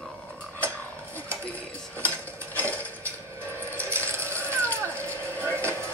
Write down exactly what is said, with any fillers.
Oh, please.